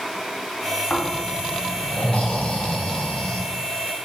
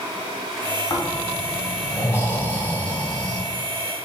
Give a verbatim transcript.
(no speech)